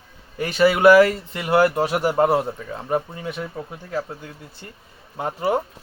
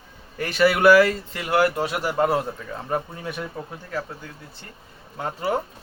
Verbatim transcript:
এই শাড়িগুলাই সেল হয় দশ হাজার বারো হাজার টাকা। আমরা পূর্ণিমা শাড়ির পক্ষ থেকে আপনাদেরকে দিচ্ছি মাত্র